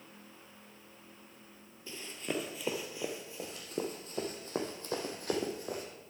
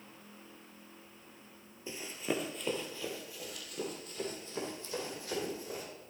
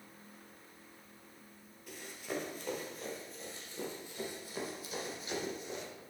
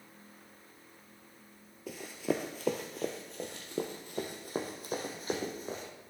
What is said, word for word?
(no speech)